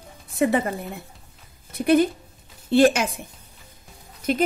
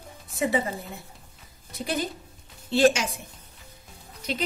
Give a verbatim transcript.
सीधा कर लेना है, ठीक है जी, ये ऐसे, ठीक है।